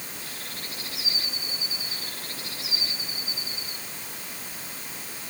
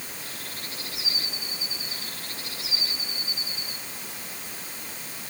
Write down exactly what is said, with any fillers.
(no speech)